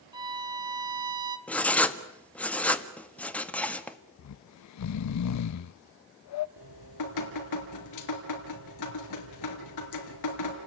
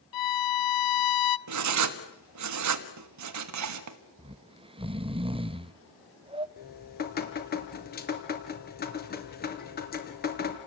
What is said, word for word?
(no speech)